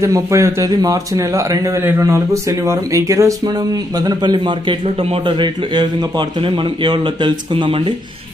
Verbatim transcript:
ముప్పైవ తేదీ మార్చి నెల రెండు వేల ఇరవై నాలుగు శనివారం ఈ రోజు మనం మదనపల్లి మార్కెట్లో టొమాటో రేట్లు ఏ విధంగా పాడుతున్నాయి మనం ఏ వాళ్ళ తెలుసుకుందామండి.